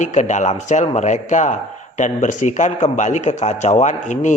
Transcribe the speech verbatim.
ke dalam sel mereka dan bersihkan kembali kekacauan ini.